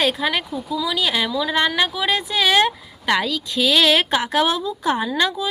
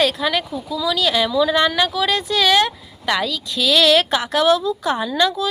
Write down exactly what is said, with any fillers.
এখানে খুকুমণি এমন রান্না করেছে তাই খেয়ে কাকাবাবু কান্না করে